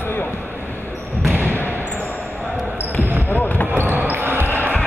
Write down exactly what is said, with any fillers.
Хорош.